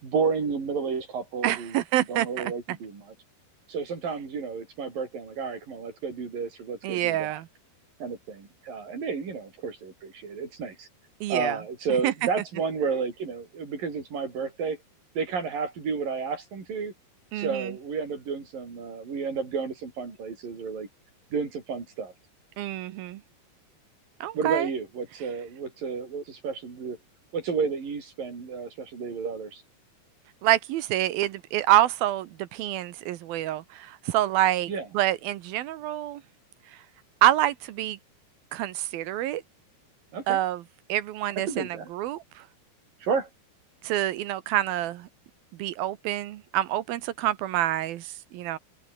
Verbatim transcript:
boring middle-aged couple who don't really like to do much. So sometimes, you know, it's my birthday. I'm like, all right, come on, let's go do this or let's go do that Yeah. kind of thing. Uh, and they, you know, of course they appreciate it. It's nice. Uh, Yeah. so that's one where like, you know, because it's my birthday, they kind of have to do what I ask them to. So Mhm. we end up doing some, uh, we end up going to some fun places or like doing some fun stuff. Mhm. What about Okay. you? What's uh what's a what's a special what's a way that you spend a special day with others? Like you said, it dep it also depends as well. So, like Yeah. but in general, I like to be considerate Okay. of everyone I could that's in dig the that. group Sure. to, you know, kinda be open. I'm open to compromise, you know.